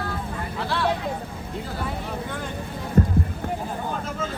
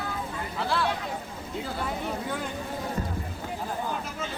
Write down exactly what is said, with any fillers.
అదా